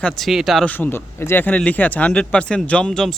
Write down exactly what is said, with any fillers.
খাচ্ছি এটা আরও সুন্দর। এই যে এখানে লিখে আছে হান্ড্রেড পার্সেন্ট জমজম